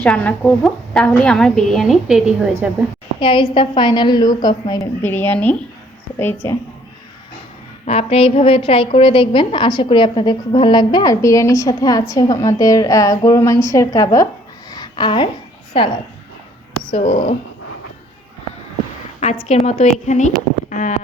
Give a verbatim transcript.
রান্না করব, তাহলেই আমার বিরিয়ানি রেডি হয়ে যাবে। Here is the final look of my biryani. এই যে আপনি এইভাবে ট্রাই করে দেখবেন, আশা করি আপনাদের খুব ভালো লাগবে। আর বিরিয়ানির সাথে আছে আমাদের গরু মাংসের কাবাব আর স্যালাড। সো আজকের মতো এখানেই।